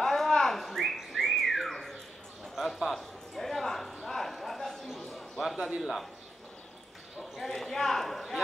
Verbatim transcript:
Vai avanti. Al passo. Vieni avanti, dai, guarda a sinistra. Guarda di là. Ok, chiaro.